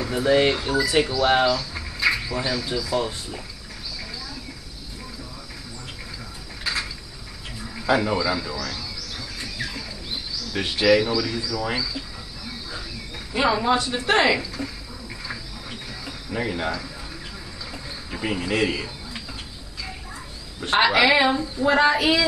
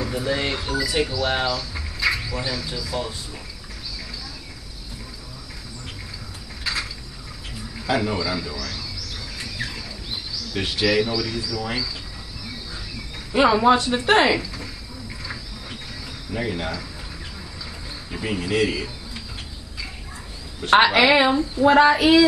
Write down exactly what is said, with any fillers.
The leg, it will take a while for him to fall asleep. I know what I'm doing. Does Jay know what he's doing? Yeah, I'm watching the thing. No, you're not. You're being an idiot. I am what I is.